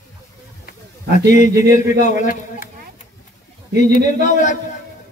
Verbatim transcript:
Nanti engineer juga walak, engineer juga walak.